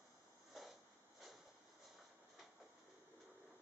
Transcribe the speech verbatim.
(no speech)